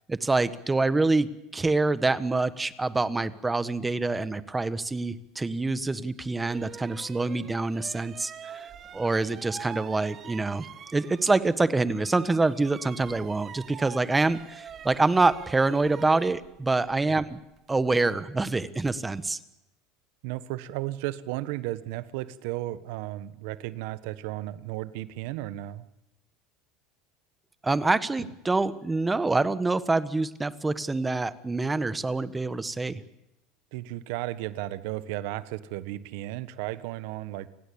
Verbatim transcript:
It's like, do I really care that much about my browsing data and my privacy to use this V P N that's kind of slowing me down in a sense? Or is it just kind of like, you know, it, it's like it's like a hit and miss. Sometimes I'll do that, sometimes I won't, just because like I am, like I'm not paranoid about it, but I am aware of it in a sense. No, for sure. I was just wondering, does Netflix still um, recognize that you're on a NordVPN or no? Um, I actually don't know. I don't know if I've used Netflix in that manner, so I wouldn't be able to say. Dude, you gotta give that a go if you have access to a V P N. Try going on like